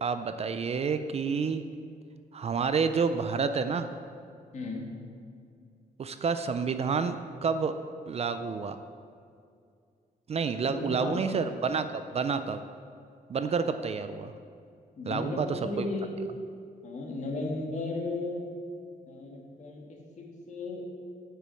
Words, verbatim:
आप बताइए कि हमारे जो भारत है ना, हम्म। उसका संविधान कब लागू हुआ? नहीं, लागू लागू नहीं संविधान। सर, बना कब, बना कब, बनकर कब तैयार हुआ? लागू का तो बनकर सबको ही बता देगा। हाँ, नवंबर ट्वेंटी सिक्स